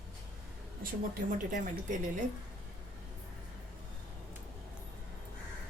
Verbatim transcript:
असे मोठे मोठे टोमॅटो केलेले.